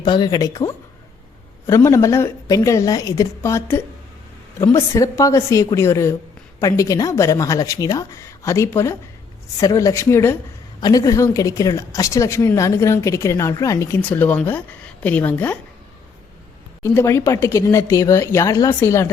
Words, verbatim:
கண்டிப்பாக கிடைக்கும். ரொம்ப நம்மளாம் பெண்கள் எல்லாம் எதிர்பார்த்து ரொம்ப சிறப்பாக செய்யக்கூடிய ஒரு பண்டிகைனா வரமகாலட்சுமி தான். அதே போல் சர்வலக்ஷ்மியோட அனுகிரகம் கிடைக்கிற அஷ்டலக்ஷ்மியோட அனுகிரகம் கிடைக்கிற நாள் கூட அன்னைக்குன்னு சொல்லுவாங்க பெரியவங்க. இந்த வழிபாட்டுக்கு என்னென்ன தேவை, யாரெல்லாம் செய்யலான்ற